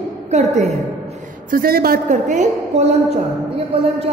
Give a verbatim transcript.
करते हैं। सबसे पहले बात करते हैं कॉलम चार्ट। ये कॉलम चार्ट